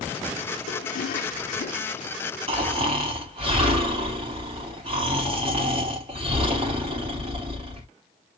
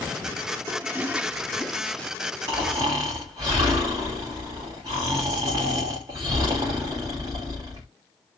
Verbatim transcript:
(no speech)